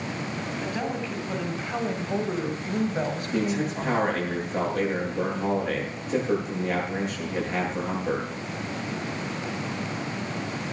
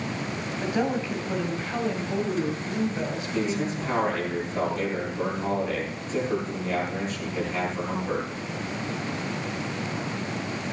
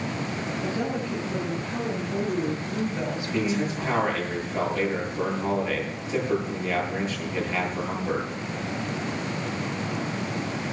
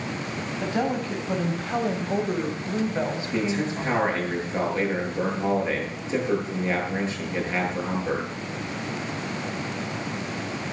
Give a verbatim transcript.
A delicate but impelling odor of bluebells. It turns power Avery felt later in Burnt Holiday differed from the admiration he had had for Humbert.